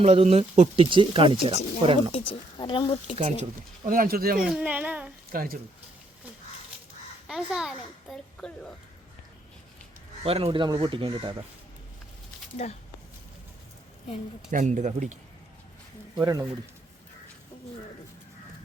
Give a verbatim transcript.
നമ്മളതൊന്ന് പൊട്ടിച്ച് കാണിച്ചു തരാം. ഒരെണ്ണം കാണിച്ചു കൊടുക്കും. ഒന്ന് കാണിച്ചു കൊടുത്ത് കാണിച്ചു കൊടുക്കും. ഒരെണ്ണം കൂടി നമ്മൾ പൊട്ടിക്കാൻ വേണ്ടിട്ടാ. രണ്ട് പിടിക്കും. ഒരെണ്ണം കൂടി